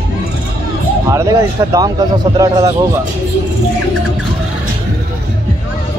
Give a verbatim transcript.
Harley का इसका दाम कल सौ सत्रह अठारह लाख होगा।